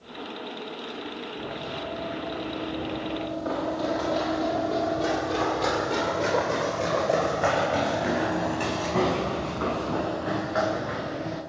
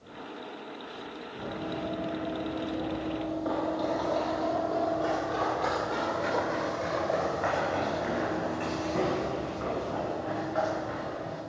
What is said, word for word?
(no speech)